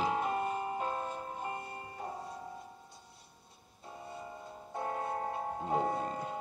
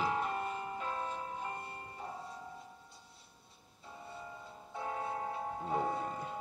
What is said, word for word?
Loading.